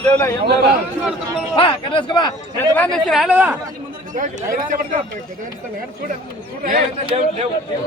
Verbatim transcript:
కట్టేసుకోమా రాలేదా